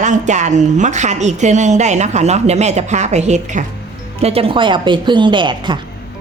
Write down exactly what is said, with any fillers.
ล้างจานมะขัดอีกเทื่อนึงได้นะคะเนาะเดี๋ยวแม่จะพาไปเฮ็ดค่ะแล้วจังค่อยเอาไปพึ่งแดดค่ะ